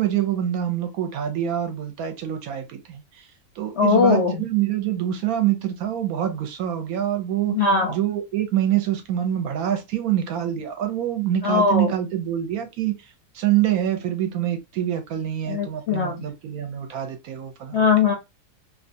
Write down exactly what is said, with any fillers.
बजे वो बंदा हम लोग को उठा दिया और बोलता है चलो चाय पीते हैं। तो इस बात से ओह! ना मेरा जो दूसरा मित्र था वो बहुत गुस्सा हो गया और वो हाँ। जो एक महीने से उसके मन में भड़ास थी वो निकाल दिया और वो ओह! निकालते-निकालते बोल दिया कि संडे है फिर भी तुम्हें इतनी भी अक्ल नहीं है, तुम अपने अच्छा। मतलब के लिए हमें उठा देते हो हाँ, फलाना-ढिकाना। हाँ।